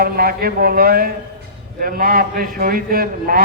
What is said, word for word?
মাকে বলে যে মা আপনি শহীদের মা।